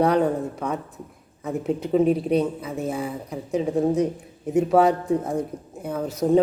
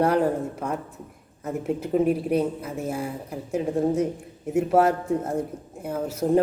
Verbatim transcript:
நான் அதை பார்த்து அதை பெற்றுக்கொண்டிருக்கிறேன். அதை கர்த்தரிடத்திலிருந்து எதிர்பார்த்து அதற்கு அவர் சொன்ன